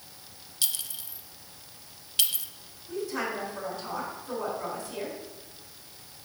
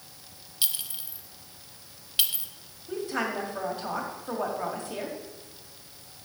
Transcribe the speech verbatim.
We have time enough for our talk, for what brought us here.